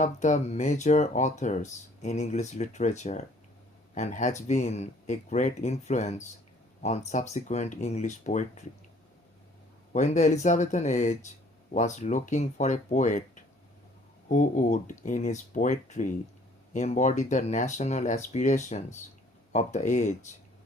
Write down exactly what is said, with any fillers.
of the major authors in English literature and has been a great influence on subsequent English poetry. When the Elizabethan age was looking for a poet who would, in his poetry, embody the national aspirations of the age,